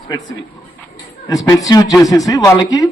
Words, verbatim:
స్పెట్స్ స్పెట్స్ use చేసేసి వాళ్ళకి